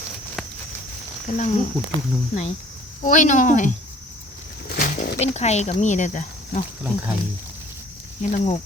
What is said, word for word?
กำลังขุดจุดหนึ่งไหนโอ้ยน้อยเป็นไข่กับมีดเลยจ้ะเนาะเป็นไข่นี่ละงก